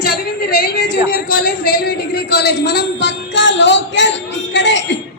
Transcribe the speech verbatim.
చదివింది railway junior college, railway degree college. మనం పక్కా local ఇక్కడే.